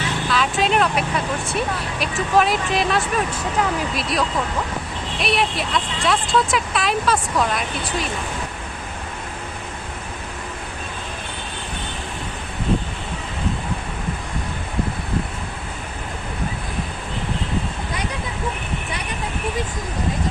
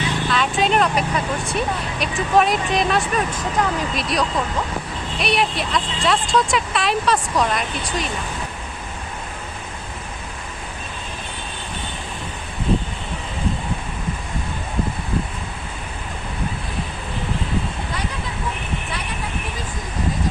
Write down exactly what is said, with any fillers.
ট্রেনের অপেক্ষা করছি, একটু পরে ট্রেন আসবে, সেটা আমি ভিডিও করব। এই আর কি, জাস্ট হচ্ছে টাইম পাস করা, আর কিছুই না। জায়গাটা খুব জায়গাটা খুবই সুন্দর।